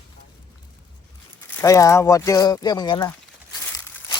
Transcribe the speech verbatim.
ใช่ฮะวอเจอเรียกเหมือนกันนะ